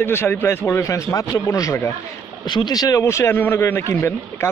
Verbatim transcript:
একটা শাড়ি প্রাইস পড়বে ফ্রেন্ডস মাত্র পনেরোশো টাকা। সুতির শাড়ি অবশ্যই আমি মনে করি না কিনবেন।